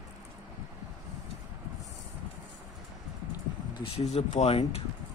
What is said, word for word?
This is the point